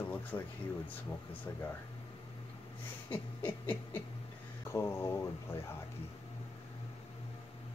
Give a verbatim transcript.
It looks like he would smoke a cigar. Go and play hockey.